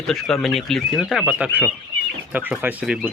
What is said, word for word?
Квіточка мені клітки не треба, так що, так що хай собі буде.